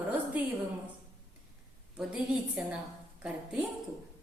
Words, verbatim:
роздивимось. Подивіться на картинку